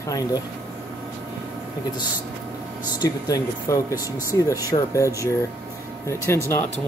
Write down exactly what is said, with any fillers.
Kinda. I think it's a st stupid thing to focus. You can see the sharp edge there, and it tends not to